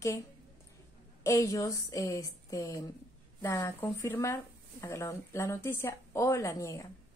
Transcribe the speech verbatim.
que ellos este, dan a confirmar la, la noticia o la niegan.